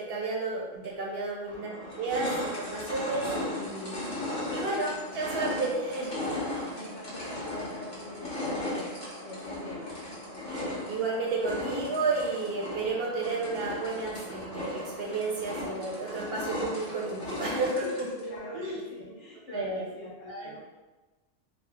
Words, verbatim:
intercambiando, intercambiando lindas ideas, informaciones y, y bueno, mucha suerte. Igualmente contigo y esperemos tener unas buenas eh, experiencias en otro espacio público. Gracias.